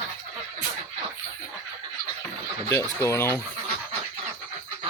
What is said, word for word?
The duck's going on.